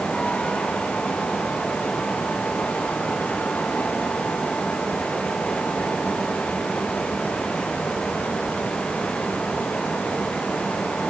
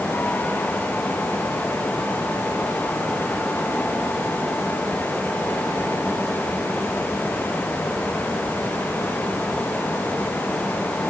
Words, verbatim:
(no speech)